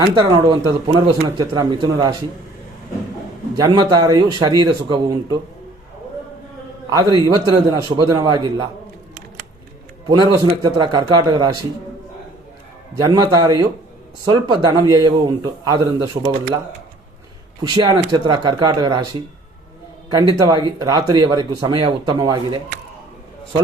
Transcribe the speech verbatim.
ನಂತರ ನೋಡುವಂಥದ್ದು ಪುನರ್ವಸು ನಕ್ಷತ್ರ, ಮಿಥುನ ರಾಶಿ. ಜನ್ಮತಾರೆಯು ಶರೀರ ಸುಖವು ಉಂಟು, ಆದರೆ ಇವತ್ತಿನ ದಿನ ಶುಭ ದಿನವಾಗಿಲ್ಲ. ಪುನರ್ವಸು ನಕ್ಷತ್ರ ಕರ್ಕಾಟಕ ರಾಶಿ. ಜನ್ಮತಾರೆಯು ಸ್ವಲ್ಪ ಧನವ್ಯಯವೂ ಉಂಟು, ಆದ್ದರಿಂದ ಶುಭವಲ್ಲ. ಪುಷ್ಯ ನಕ್ಷತ್ರ ಕರ್ಕಾಟಕ ರಾಶಿ. ಖಂಡಿತವಾಗಿ ರಾತ್ರಿಯವರೆಗೂ ಸಮಯ ಉತ್ತಮವಾಗಿದೆ.